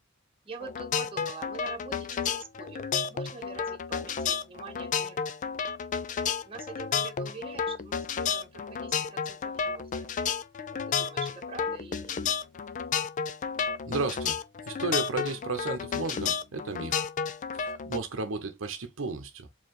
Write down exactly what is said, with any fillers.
Я вот тут подумала, мы на работе не спорим, можно ли развить память, внимание к миру. У нас один коллега уверяет, что мы используем только десять процентов мозга. Ты думаешь, это правда или нет? Здравствуй. История про десять процентов мозга – это миф. Мозг работает почти полностью.